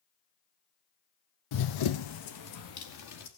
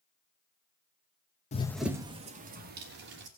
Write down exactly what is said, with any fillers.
(no speech)